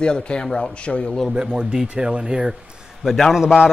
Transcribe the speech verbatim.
the other camera out and show you a little bit more detail in here. But down on the bottom,